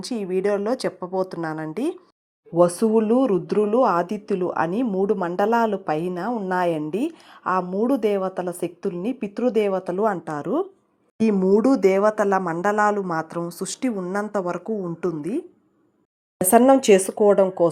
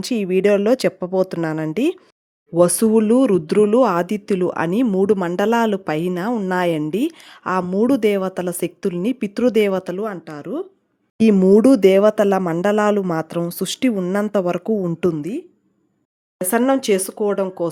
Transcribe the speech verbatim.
ఈ వీడియోలో చెప్పబోతున్నానండి. వసువులు, రుద్రులు, ఆదిత్యులు అని మూడు మండలాలు పైన ఉన్నాయండి. ఆ మూడు దేవతల శక్తుల్ని పితృదేవతలు అంటారు. ఈ మూడు దేవతల మండలాలు మాత్రం సృష్టి ఉన్నంత వరకు ఉంటుంది. ప్రసన్నం చేసుకోవడం కోసం